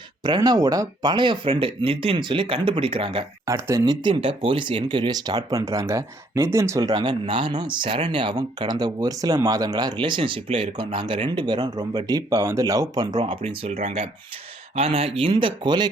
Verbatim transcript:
பிரணவோட பழைய ஃப்ரெண்டு நிதின் சொல்லி கண்டுபிடிக்கிறாங்க. அடுத்து நிதின்கிட்ட போலீஸ் என்கொயரியை ஸ்டார்ட் பண்ணுறாங்க. நிதின் சொல்கிறாங்க, நானும் சரண்யாவும் கடந்த ஒரு சில மாதங்களாக ரிலேஷன்ஷிப்பில் இருக்கோம். நாங்கள் ரெண்டு பேரும் ரொம்ப டீப்பாக வந்து லவ் பண்ணுறோம் அப்படின்னு சொல்கிறாங்க. ஆனால் இந்த கொலை